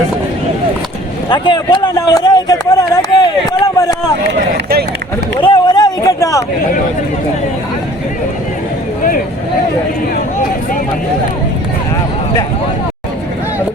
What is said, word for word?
ராக்கே போலாம்டா, ஒரே விக்கெட் போறா ராக்கே, போலாம் பாரா, ஒரே ஒரே விக்கெட்டா.